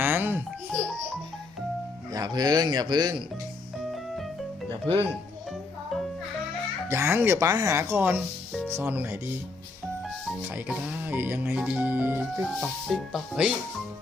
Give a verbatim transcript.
ยังอย่าพึ่งอย่าพึ่งอย่าพึ่งยังเดี๋ยวป้าหาก่อนซ่อนตรงไหนดีใครก็ได้ยังไงดีติ๊กต๊อกติ๊กต๊อกเฮ้ย